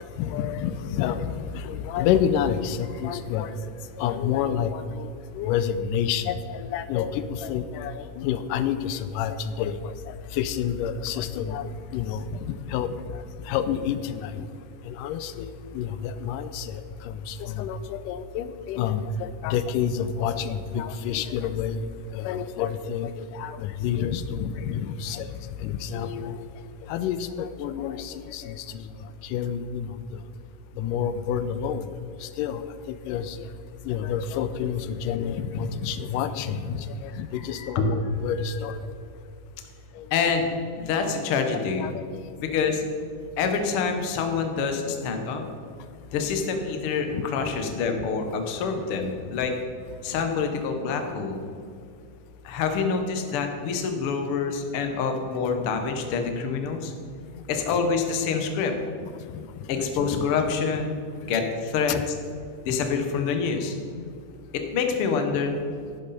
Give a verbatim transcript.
Now, maybe not acceptance, but uh, more like resignation. You know, people think, you know, I need to survive today. Fixing the system, you know, help help me eat tonight. And honestly, you know, that mindset comes from um, decades of watching big fish get away uh, with everything. The leaders don't, you know, set an example. How do you expect ordinary citizens to uh, carry, you know, the, the moral burden alone? Still, I think there's, you know, there are Filipinos who genuinely want to ch- want change. They just don't know where to start. And that's a tragedy because every time someone does stand up, the system either crushes them or absorbs them, like some political black hole. Have you noticed that whistleblowers end up more damaged than the criminals? It's always the same script: expose corruption, get threats, disappear from the news. It makes me wonder,